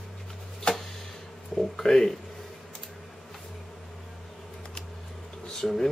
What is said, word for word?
Okay. Zoom in.